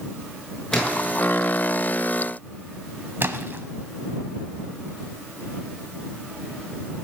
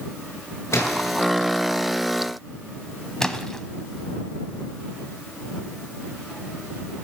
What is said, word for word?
(no speech)